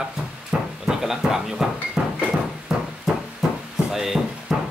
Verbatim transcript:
ตอนนี้กำลังกำอยู่ครับใส่